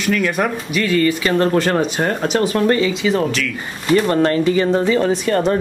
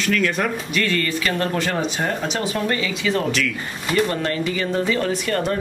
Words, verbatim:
Cushioning है sir. जी जी इसके अंदर कुशन अच्छा है। अच्छा उस्मान भाई एक चीज और जी, ये वन नाइंटी के अंदर थी और इसके अदर